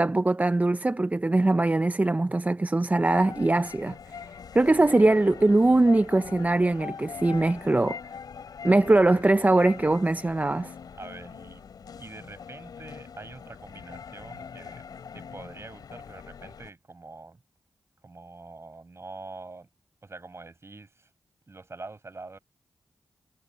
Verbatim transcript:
tampoco tan dulce porque tenés la mayonesa y la mostaza que son saladas y ácidas. Creo que ese sería el, el único escenario en el que sí mezclo, mezclo los tres sabores que vos mencionabas. A ver, y, y de repente hay otra combinación que te podría gustar, pero de repente como, como no, o sea, como decís, lo salado, salado,